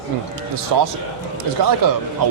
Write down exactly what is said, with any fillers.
Mm, the sauce, it's got like a, a